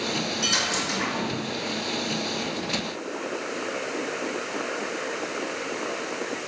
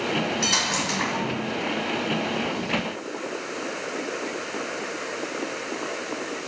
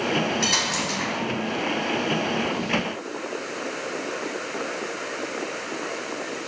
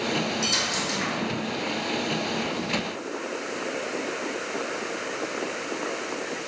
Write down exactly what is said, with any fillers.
(no speech)